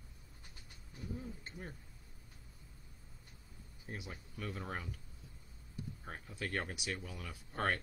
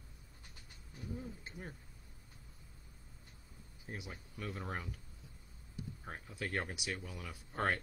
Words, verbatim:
Oh, come here. I think it's like moving around. Alright, I think y'all can see it well enough. Alright,